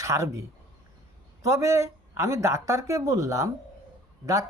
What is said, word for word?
সারবে। তবে আমি ডাক্তারকে বললাম, ডাক্তার